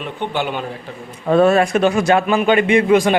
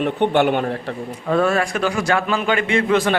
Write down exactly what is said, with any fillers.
খুব ভালো মানের একটা গরু। আজকে দর্শক জাতমান করে বিয়ে বিবেচনা